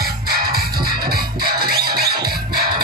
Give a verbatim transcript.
(no speech)